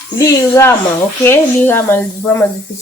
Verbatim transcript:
Li rama, ok? Li rama, li rama di